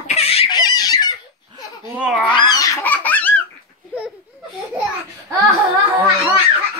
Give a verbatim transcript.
哇！